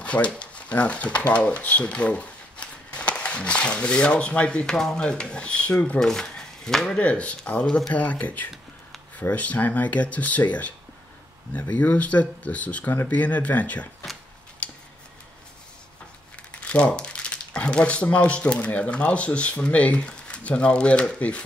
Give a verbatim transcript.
quite apt to call it Subaru. And somebody else might be calling it Subaru. Here it is, out of the package. First time I get to see it. Never used it. This is going to be an adventure. So, what's the mouse doing there? The mouse is for me to know where to be